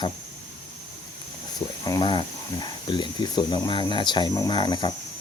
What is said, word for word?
ครับสวยมากๆนะเป็นเหรียญที่สวยมากๆน่าใช้มากๆนะครับ